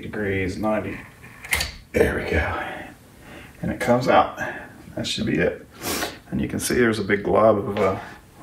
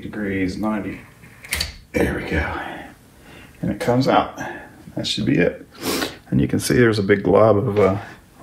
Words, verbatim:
degrees, ninety. There we go. And it comes out. That should be it. And you can see there's a big glob of uh,